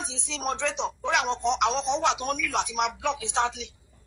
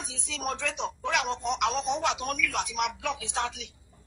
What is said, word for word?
ti sí moderator lórí àwọn kan àwọn kan wà tó ń nílò àti máa block instantly